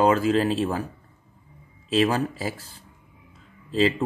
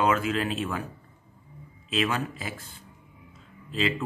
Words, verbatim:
power zero यानी कि one, A one x, A to